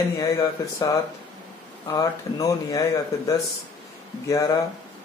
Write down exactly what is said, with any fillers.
नहीं आएगा, फिर सात, आठ, नौ नहीं आएगा, फिर दस, ग्यारह,